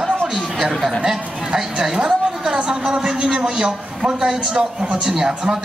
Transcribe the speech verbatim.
岩登りやるからね。はい、じゃあ岩登りから参加のペンギンでもいいよ。もう一回一度こっちに集まって